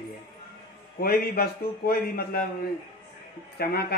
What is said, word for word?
कोई भी वस्तु कोई भी मतलब चमक